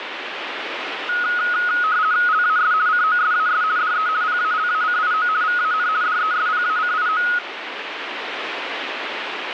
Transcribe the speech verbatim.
(no speech)